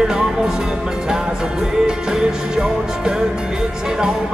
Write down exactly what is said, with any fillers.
Almost hypnotized, a waitress, George Stern gets it on.